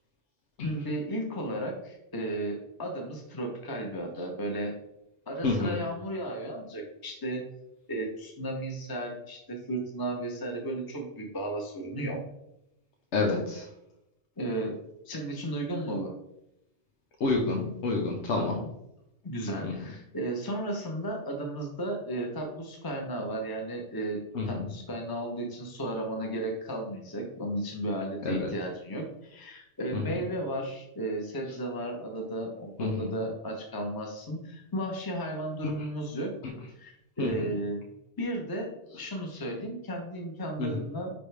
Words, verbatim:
Şimdi ilk olarak e, adamız tropikal bir ada. Böyle ara Hı sıra hı. yağmur yağıyor ancak işte e, tsunami, sel, işte fırtına vesaire böyle çok büyük bir hava sorunu yok. Evet. E, Senin için uygun mu bu? Uygun. Uygun. Tamam. Güzel. Hı hı. E, sonrasında adamızda e, tatlı su kaynağı var. Yani e, Hı hı. tatlı su kaynağı olduğu için su aramana gerek kalmayacak. Onun için bir alete Evet. ihtiyacın yok. E, Hı hı. meyve var, e, sebze var adada. O Hı konuda hı. da aç kalmazsın. Vahşi hayvan durumumuz yok. Hı hı. E, Bir de şunu söyleyeyim, kendi Hı hı. imkanlarından